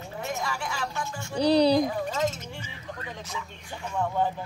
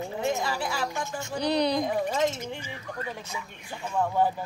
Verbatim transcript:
Eh, aking apat na po. Eh. Ay, ako nalaglag yung isa kawawa na.